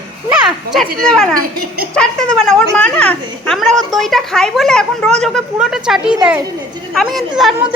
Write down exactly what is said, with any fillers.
না চাটতে দেবে না, চাটতে দেবে না। ওর মা না, আমরা ওর দইটা খাই বলে এখন রোজ ওকে পুরোটা চাটিয়ে দেয়। আমি কিন্তু তার মধ্যে